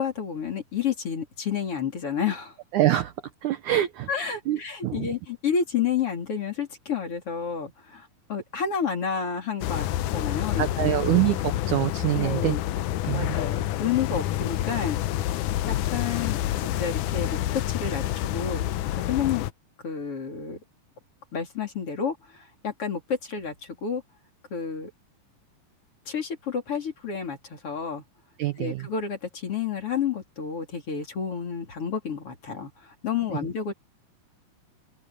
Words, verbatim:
하다 보면은 일이 진 진행이 안 되잖아요. 맞아요. 이게 일이 진행이 안 되면 솔직히 말해서 어 하나마나한 것 같잖아요. 맞아요. 의미가 없죠, 진행이 안 네. 되니까. 음. 맞아요. 의미가 없으니까 약간 진짜 이렇게 목표치를 낮추고 그 선생님 그 말씀하신 대로 약간 목표치를 낮추고 그 칠십 프로 팔십 프로에 맞춰서 이제 네네. 그거를 갖다 진행을 하는 것도 되게 좋은 방법인 것 같아요. 너무 네. 완벽을